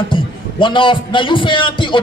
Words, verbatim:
Auntie, one of now you say auntie.